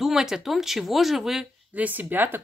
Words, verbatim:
думать о том, чего же вы для себя так